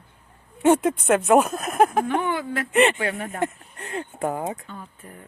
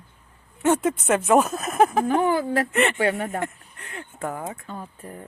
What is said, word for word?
А ти б все взяла. Ну, не, напевно, так. Да. Так. От,